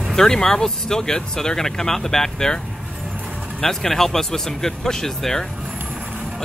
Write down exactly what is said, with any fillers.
thirty marbles is still good, so they're going to come out the back there. And that's going to help us with some good pushes there.